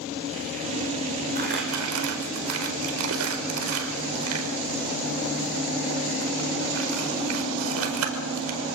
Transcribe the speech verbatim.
(no speech)